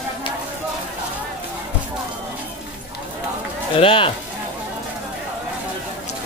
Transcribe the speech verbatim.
Era.